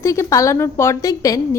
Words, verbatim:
থেকে পালানোর পর দেখবেন